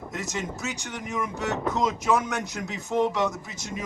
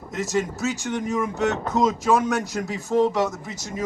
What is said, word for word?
It's in breach of the Nuremberg Code. John mentioned before about the breach of Nuremberg